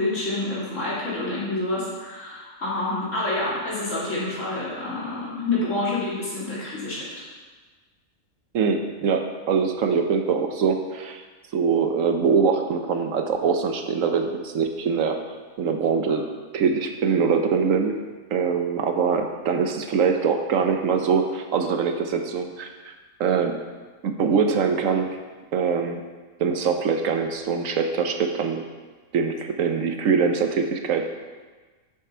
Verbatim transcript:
Bildschirm auf'm iPad oder irgendwie so was. Ähm, aber ja, es ist auf jeden Fall, äh, 'ne Branche, die 'n bisschen in der Krise steckt. Mhm, ja, also das kann ich auf jeden Fall auch so so, äh, beobachten von als Außenstehender, wenn ich jetzt nicht in der in der Branche tätig bin oder drin bin. Ähm, aber dann ist es vielleicht auch gar nicht mal so also wenn ich das jetzt so, äh, beurteilen kann, ähm, dann ist es auch vielleicht gar nicht so 'n schlechter Schritt dann den in die Freelancer-Tätigkeit.